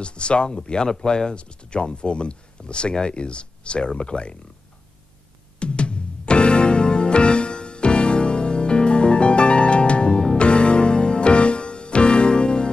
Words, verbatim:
The song, the piano player is Mister John Foreman, and the singer is Sarah McLean.